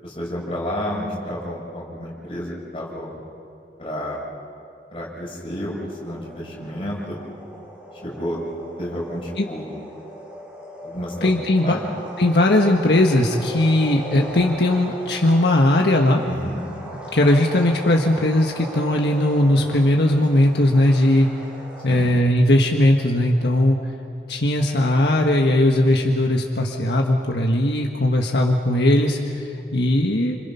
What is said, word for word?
Pessoas iam para lá, mostravam alguma empresa que estava para para crescer ou precisando de investimento. Chegou teve algum E tipo alguma Tem situação tem va tem várias empresas que, eh, tem tem um tinha uma área lá, Uhum. que era justamente para as empresas que estão ali no nos primeiros momentos, né, de, Sim. eh, investimentos, né. Então, tinha essa área e aí os investidores passeavam por ali, conversavam com eles, e